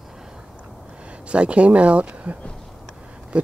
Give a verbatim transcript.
So I came out